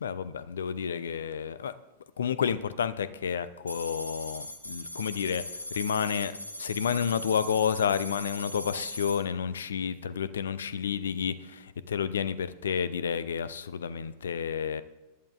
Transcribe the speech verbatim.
Beh, vabbè, devo dire che beh, comunque l'importante è che, ecco, il- come dire, rimane, se rimane una tua cosa, rimane una tua passione, non ci, tra virgolette, non ci litighi e te lo tieni per te, direi che è assolutamente